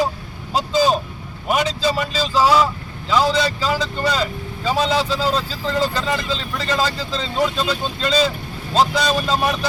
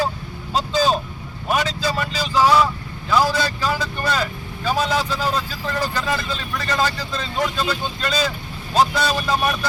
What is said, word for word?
ಮತ್ತು ವಾಣಿಜ್ಯ ಮಂಡಳಿಯೂ ಸಹ ಯಾವುದೇ ಕಾರಣಕ್ಕೂ ಕಮಲ್ ಹಾಸನ್ ಅವರ ಚಿತ್ರಗಳು ಕರ್ನಾಟಕದಲ್ಲಿ ಬಿಡುಗಡೆ ಆಗ್ತಿದ್ದಾರೆ ನೋಡ್ಕೋಬೇಕು ಅಂತ ಹೇಳಿ ಒತ್ತಾಯವನ್ನ ಮಾಡ್ತಾ